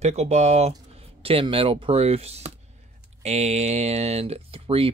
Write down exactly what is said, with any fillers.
pickleball, ten metal proofs, and three